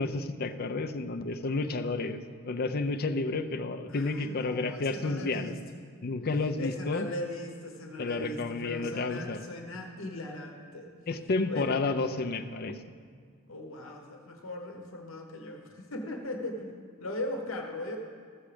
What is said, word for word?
No sé si te acuerdas, en donde son luchadores, donde hacen lucha libre, pero tienen que coreografiar sus diálogos. ¿Nunca lo has Ese no lo visto? he visto, ese no Te lo lo he visto, pero recomiendo, te va a suena, gustar. suena hilarante. Es Bueno, temporada doce me parece. oh wow, estás mejor informado que yo. Lo voy a buscar, lo voy a